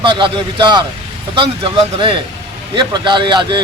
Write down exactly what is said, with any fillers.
રાજ્યનો વિચાર સ્વતંત્ર જ્વલંત રહે એ પ્રકારે આજે